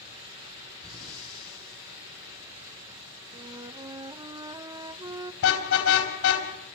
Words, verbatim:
(no speech)